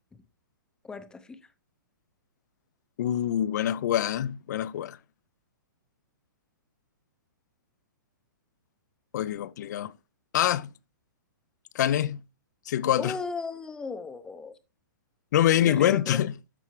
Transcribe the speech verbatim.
Cuarta fila. Uh, buena jugada, buena jugada. Uy, qué complicado. ¡Ah! Gané. C cuatro. Oh. No me di ni cuenta.